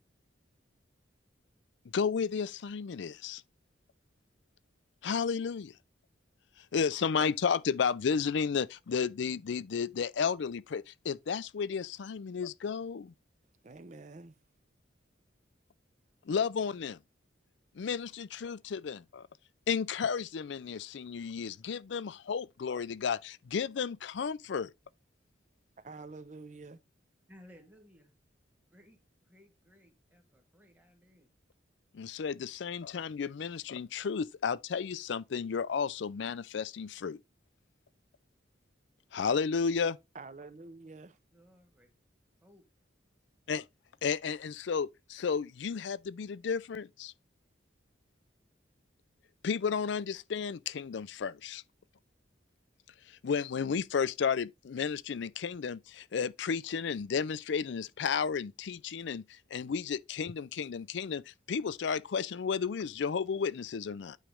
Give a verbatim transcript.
Go where the assignment is. Hallelujah. Uh, somebody talked about visiting the, the, the, the, the, the elderly. If that's where the assignment is, go. Amen. Love on them. Minister truth to them. Encourage them in their senior years. Give them hope, glory to God. Give them comfort. Hallelujah. Hallelujah. Great, great, great. That's a great idea. And so at the same time you're ministering truth, I'll tell you something, you're also manifesting fruit. Hallelujah. Hallelujah. Oh. And, and, and so, so you have to be the difference. People don't understand kingdom first. When when we first started ministering the kingdom, uh, preaching and demonstrating his power and teaching, and, and we said kingdom, kingdom, kingdom, people started questioning whether we was Jehovah's Witnesses or not.